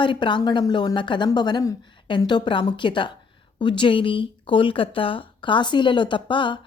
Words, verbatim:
వారి ప్రాంగణంలో ఉన్న కదంబవనం ఎంతో ప్రాముఖ్యత. ఉజ్జయిని, కోల్కతా, కాశీలలో తప్ప